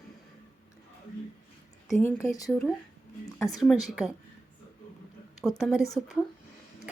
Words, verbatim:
ತೆಂಗಿನಕಾಯಿ ಚೂರು, ಹಸಿರು ಮೆಣಸಿನ್ಕಾಯಿ, ಕೊತ್ತಂಬರಿ ಸೊಪ್ಪು,